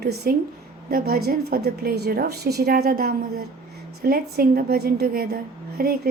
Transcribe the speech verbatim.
to sing the bhajan for the pleasure of Shri Shri Radha Damodar. So let's sing the bhajan together. Hare Krishna.